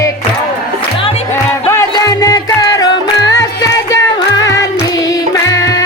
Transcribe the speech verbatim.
ભજન કરો મસ્ત જવાની માં